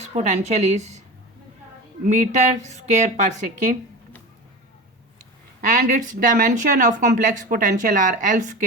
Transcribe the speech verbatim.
potential is meter square per second, and its dimension of complex potential are L square